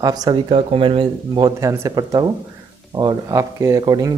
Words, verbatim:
आप सभी का कमेंट में बहुत ध्यान से पढ़ता हूँ और आपके अकॉर्डिंग